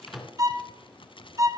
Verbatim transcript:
(no speech)